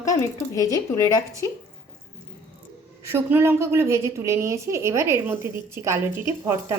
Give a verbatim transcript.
আমি একটু ভেজে তুলে রাখছি। শুকনো লঙ্কাগুলো ভেজে তুলে নিয়েছি। এবার এর মধ্যে দিচ্ছি কালো জিরে ভর্তা